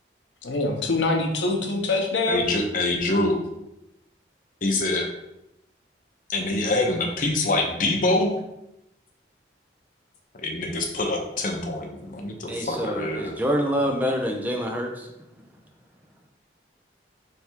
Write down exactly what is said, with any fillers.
Damn, two ninety-two, two touchdowns. Hey, Drew, hey, Drew. He said, and he added a piece like Debo. Hey, niggas put up ten points. Get the hey, fuck so out of here. Is Jordan Love better than Jalen Hurts?